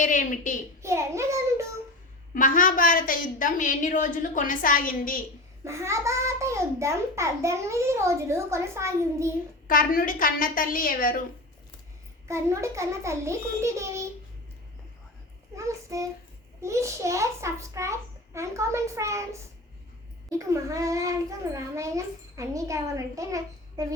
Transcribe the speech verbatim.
పేరేమిటి? మహాభారత యుద్ధం ఎన్ని రోజులు కొనసాగింది? మహాభారత యుద్ధం పద్దెనిమిది రోజులు కొనసాగింది. కర్ణుడి కన్న తల్లి ఎవరు? కర్ణుడి కన్న తల్లి కుంతిదేవి. నమస్తే. Please share, subscribe and comment friends. మీకు మహాభారతం, రామాయణం అన్నీ కావాలంటే